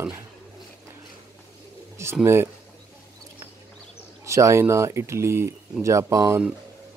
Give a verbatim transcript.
जिसमें China, Italy, Japan,